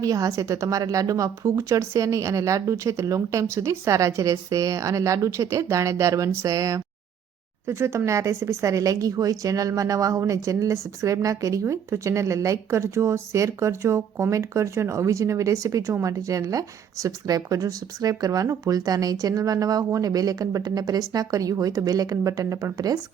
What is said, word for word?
હશે તો તમારા લાડુમાં ફૂગ ચડશે નહીં અને લાડુ છે તે લોંગ ટાઈમ સુધી સારા જ રહેશે અને લાડુ છે તે દાણેદાર બનશે. તો જો તમને આ રેસીપી સારી લાગી હોય, ચેનલમાં નવા હોવ ને ચેનલને સબસ્ક્રાઈબ ના કરી હોય તો ચેનલને લાઇક કરજો, શેર કરજો, કોમેન્ટ કરજો અને આવી જ નવી રેસીપી જોવા માટે ચેનલને સબસ્ક્રાઈબ કરજો. સબસ્ક્રાઈબ કરવાનું ભૂલતા નહીં. ચેનલમાં નવા હો અને બેલ આઇકન બટનને પ્રેસ ના કર્યું હોય તો બેલ આઇકન બટનને પણ પ્રેસ